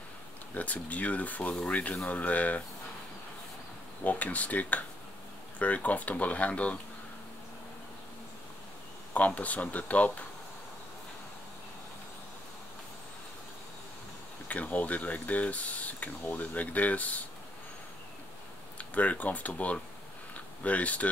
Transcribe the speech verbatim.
That's a beautiful original uh, walking stick, very comfortable handle, compass on the top. You can hold it like this, you can hold it like this, very comfortable, very sturdy.